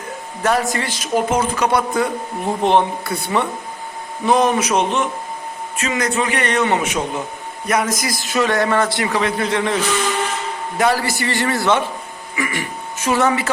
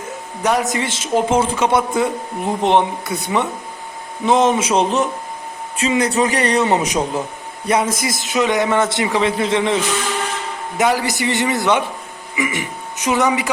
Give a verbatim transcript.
Del switch o portu kapattı. Loop olan kısmı. Ne olmuş oldu? Tüm network'e yayılmamış oldu. Yani siz şöyle hemen açayım kabinetin üzerine. Del bir switch'imiz var. Şuradan bir